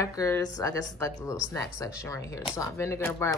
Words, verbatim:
crackers. I guess it's like the little snack section right here. Salt, vinegar, barb